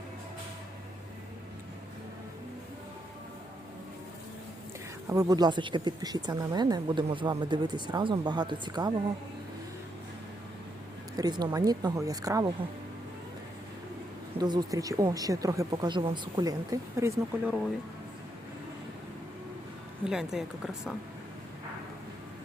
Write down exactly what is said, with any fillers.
А ви, будь ласка, підпишіться на мене, будемо з вами дивитись разом багато цікавого, різноманітного, яскравого. До зустрічі. О, ще трохи покажу вам сукуленти різнокольорові. Гляньте, яка краса.